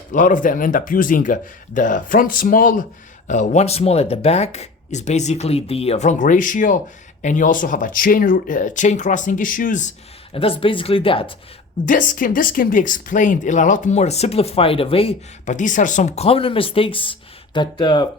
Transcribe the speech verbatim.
A lot of them end up using uh, the front small, uh, one small at the back is basically the uh, wrong ratio, and you also have a chain uh, chain crossing issues, and that's basically that. This can this can be explained in a lot more simplified way, but these are some common mistakes that uh,